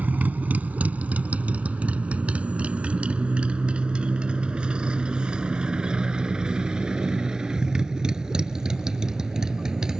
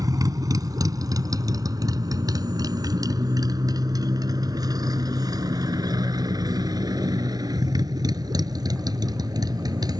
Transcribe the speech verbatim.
(no speech)